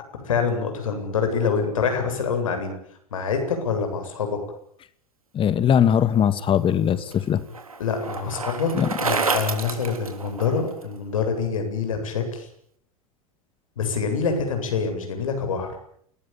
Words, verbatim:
فعلا نقطة المنظرة دي، لو انت رايحة بس الأول مع مين؟ مع عيلتك ولا مع أصحابك؟ إيه، لا انا هروح مع اصحابي الصيف ده. لا مع أصحابك هيبقى مثلا المنظرة المنظرة دي جميلة بشكل، بس جميلة كتمشية مش جميلة كبحر.